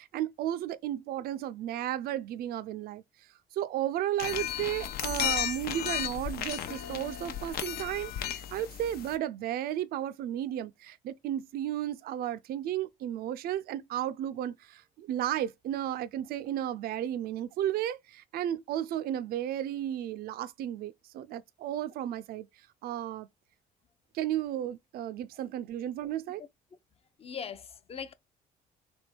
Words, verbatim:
and also the importance of never giving up in life. So overall, I would say uh, movies are not just a source of passing time, I would say, but a very powerful medium that influence our thinking, emotions, and outlook on life in a, I can say, in a very meaningful way, and also in a very lasting way. So that's all from my side. Uh, can you uh, give some conclusion from your side? Yes, like